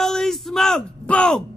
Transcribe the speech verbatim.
Holy smoke! Boom!